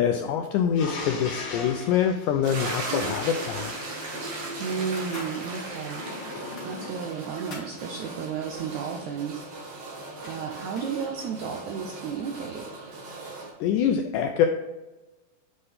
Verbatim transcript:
This often leads to displacement from their natural habitat. Mm, okay. That's really a bummer, especially for whales and dolphins. Uh, how do whales and dolphins communicate? They use echo